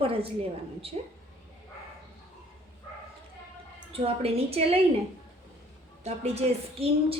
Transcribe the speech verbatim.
ઉપર જ લેવાનું છે. જો આપણે નીચે લઈને તો આપણી જે સ્કિન છે